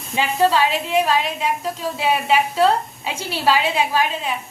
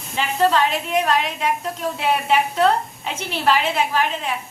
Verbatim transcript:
দেখ তো বাইরে দিয়ে, বাইরে দেখ তো, কেউ দেখ তো, এই চিনি বাইরে দেখ, বাইরে দেখ।